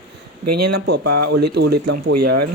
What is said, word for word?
Ganyan lang po, paulit-ulit lang po yan.